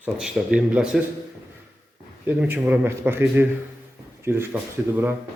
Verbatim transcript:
satışda, deyin biləsiz. Dedim ki, bura mətbəx idi, giriş qapısı idi bura.